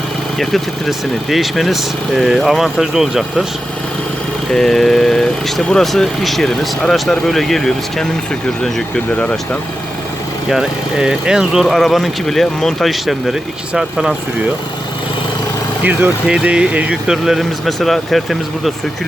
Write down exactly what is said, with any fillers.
yakıt filtresini değişmeniz e, avantajlı olacaktır. E, işte burası iş yerimiz. Araçlar böyle geliyor. Biz kendimiz söküyoruz enjektörleri araçtan. Yani e, en zor arabanınki bile montaj işlemleri iki saat falan sürüyor. bir nokta dört H D I enjektörlerimiz mesela tertemiz burada sökülüyor.